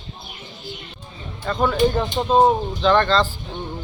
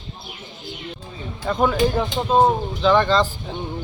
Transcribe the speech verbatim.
এখন এই গাছটা তো যারা গাছ